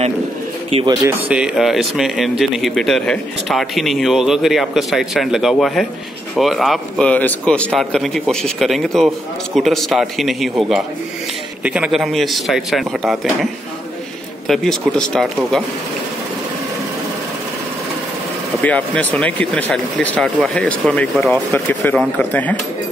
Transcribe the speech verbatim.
की वजह से इसमें इंजन इनहिबिटर है, स्टार्ट ही नहीं होगा अगर ये आपका साइड स्टैंड लगा हुआ है और आप इसको स्टार्ट करने की कोशिश करेंगे तो स्कूटर स्टार्ट ही नहीं होगा। लेकिन अगर हम ये साइड स्टैंड को हटाते हैं तभी स्कूटर स्टार्ट होगा। अभी आपने सुना है कि इतने साइलेंटली स्टार्ट हुआ है, इसको हम एक बार ऑफ करके फिर ऑन करते हैं।